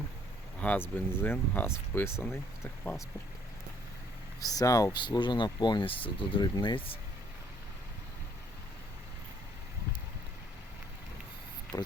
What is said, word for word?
Газ, бензин, газ вписаний в техпаспорт. Вся обслужена повністю до дрібниць.